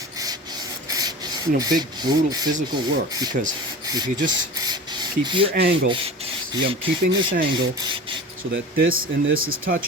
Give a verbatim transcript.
you know, big, brutal physical work, because if you just keep your angle, see, I'm keeping this angle so that this and this is touching.